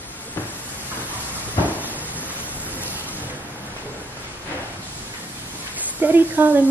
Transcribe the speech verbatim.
Steady calling